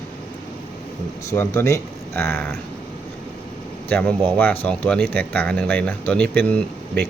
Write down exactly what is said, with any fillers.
ส่วนตัวนี้อ่าจะมาบอกว่าสองตัวนี้แตกต่างกันอย่างไรนะตัวนี้เป็นเบรก